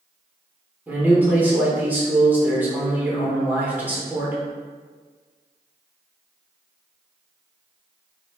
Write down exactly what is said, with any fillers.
In a new place like these schools, there's only your own life to support.